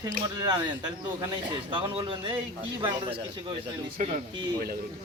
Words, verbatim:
মডেলের আনেন তাহলে তো ওখানেই শেষ, তখন বলবেন এই কি বাংলাদেশ কৃষি গবেষণা কি